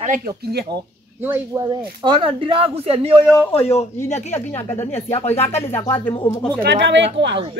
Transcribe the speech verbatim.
Arekio kinye ho. Ni waigua we. Ona ndiragucia ni uyu uyu. Ine kia kinya ngandania ciakwa igakani ciakwa thimu umukobia. Mukanda we kwau.